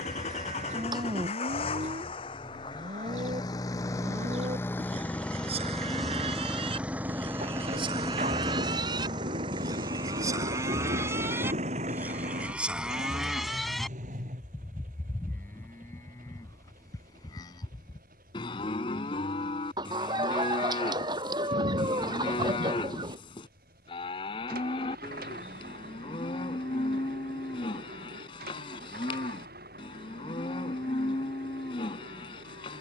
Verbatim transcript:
(no speech)